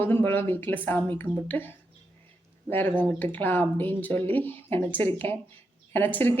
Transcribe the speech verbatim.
போதும் போல் வீட்டில் சாமி கும்பிட்டு விரதம் விட்டுக்கலாம் அப்படின்னு சொல்லி நினச்சிருக்கேன் நினச்சிருக்கேன்